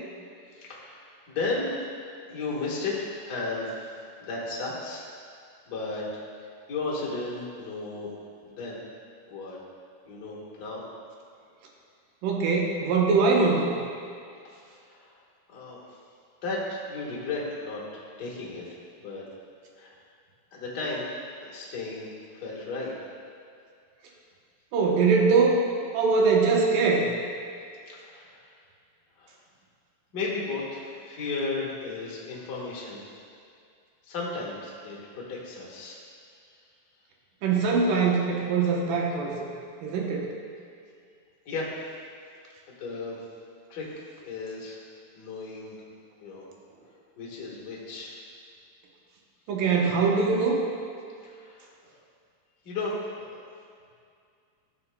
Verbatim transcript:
Then you missed it, and that sucks. But you also didn't know then what you know now. Okay, what do I know now? Um, that you regret not taking it, but at the time, staying felt right. Oh, did it though? Or was I just scared? Maybe both. Fear is information. Sometimes it protects us. And sometimes it holds us back also, isn't it? Yep. The trick is knowing, you know, which is which. Okay, and how do you know? You don't. Uh,